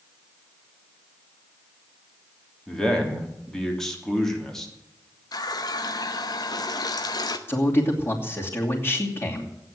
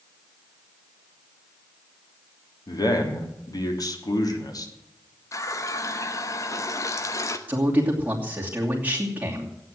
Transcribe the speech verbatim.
Then, the exclusionist. So did the plump sister when she came.